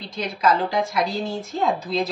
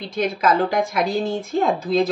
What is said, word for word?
পিঠের কালোটা ছাড়িয়ে নিয়েছি আর ধুয়ে